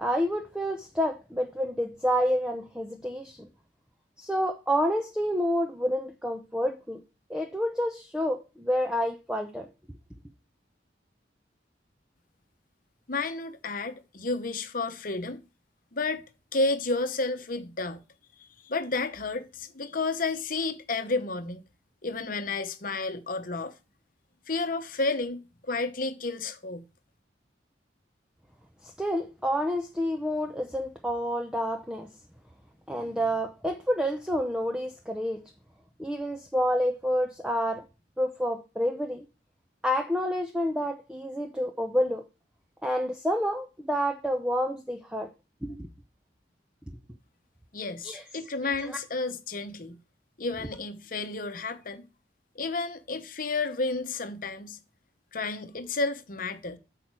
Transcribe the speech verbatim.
I would feel stuck between desire and hesitation. So, honesty mode wouldn't comfort me, it would just show where I faltered. Mine would add you wish for freedom, but cage yourself with doubt. But that hurts because I see it every morning, even when I smile or laugh. Fear of failing quietly kills hope. Still, honesty mode isn't all darkness, and uh, it would also notice courage. Even small efforts are proof of bravery, acknowledgement that easy to overlook, and somehow that uh, warms the heart. Yes, it reminds us gently, even if failure happen, even if fear wins sometimes, trying itself matter.